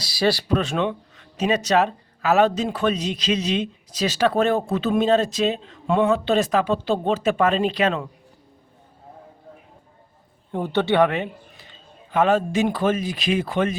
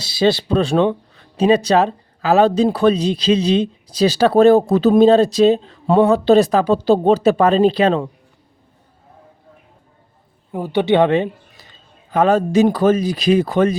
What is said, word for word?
শেষ প্রশ্ন তিনের চার, আলাউদ্দিন খলজি খিলজি চেষ্টা করেও কুতুব মিনারের চেয়ে মহত্তর স্থাপত্য গড়তে পারেনি কেন? উত্তরটি হবে আলাউদ্দিন খলজি খলজি